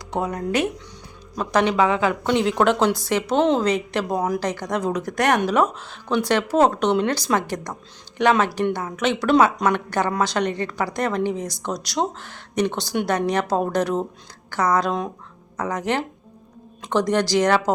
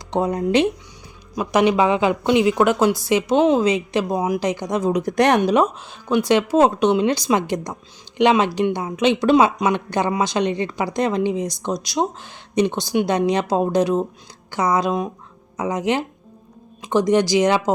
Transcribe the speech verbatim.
కలుపుకోవాలండి. మొత్తాన్ని బాగా కలుపుకొని ఇవి కూడా కొంచెంసేపు వేగితే బాగుంటాయి కదా, ఉడికితే అందులో కొంచెంసేపు ఒక టూ మినిట్స్ మగ్గిద్దాం. ఇలా మగ్గిన దాంట్లో ఇప్పుడు మనకు గరం మసాలా ఏదైతే పడితే అవన్నీ వేసుకోవచ్చు. దీనికోసం ధనియా పౌడరు, కారం, అలాగే కొద్దిగా జీరా పౌడర్